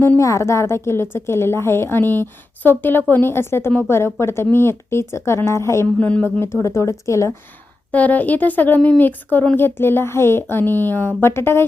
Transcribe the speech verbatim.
म्हणून मी अर्धा अर्धा किलोचं केलेलं आहे आणि सोबतीला कोणी असलं तर मग बरं पडतं. मी एकटीच करणार आहे म्हणून मग मी थोडं थोडंच केलं. तर इथं सगळं मी मिक्स करून घेतलेलं आहे आणि बटाटा काही